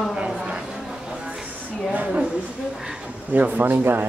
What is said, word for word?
You're a funny guy.